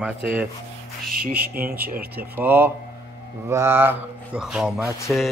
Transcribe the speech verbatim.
قامت شش اینچ ارتفاع و ضخامت